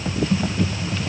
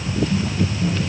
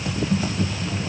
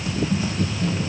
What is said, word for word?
(no speech)